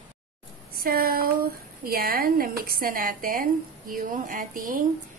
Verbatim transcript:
So, yan, na-mix na natin yung ating